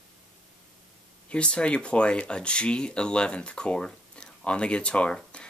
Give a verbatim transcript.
Here's how you play a G eleventh chord on the guitar.